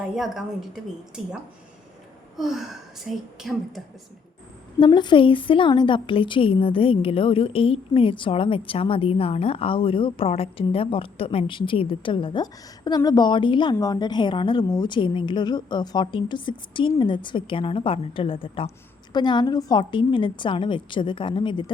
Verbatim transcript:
Fry ആക്കാൻ വേണ്ടിയിട്ട് wait ചെയ്യാം. സഹിക്കാൻ പറ്റാത്ത സ്മെൽ. നമ്മൾ ഫേസിലാണ് ഇത് അപ്ലൈ ചെയ്യുന്നത് എങ്കിൽ ഒരു എയ്റ്റ് മിനിറ്റ്സോളം വെച്ചാൽ മതി എന്നാണ് ആ ഒരു പ്രോഡക്റ്റിൻ്റെ പുറത്ത് മെൻഷൻ ചെയ്തിട്ടുള്ളത്. അപ്പോൾ നമ്മൾ ബോഡിയിൽ അൺവാണ്ടഡ് ഹെയർ ആണ് റിമൂവ് ചെയ്യുന്നതെങ്കിൽ ഒരു ഫോർട്ടീൻ ടു സിക്സ്റ്റീൻ മിനിറ്റ്സ് വെക്കാനാണ് പറഞ്ഞിട്ടുള്ളത് കേട്ടോ. അപ്പോൾ ഞാനൊരു ഫോർട്ടീൻ മിനിറ്റ്സ് ആണ് വെച്ചത്, കാരണം ഇതിൻ്റെ